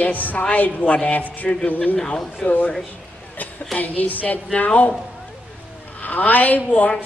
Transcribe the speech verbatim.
Decide what afternoon outdoors. And he said, now, I want